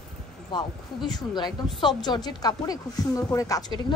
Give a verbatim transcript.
Wow, খুবই সুন্দর, একদম সফট জর্জেট কাপড়ে খুব সুন্দর করে কাজ করে।